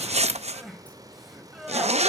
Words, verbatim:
(no speech)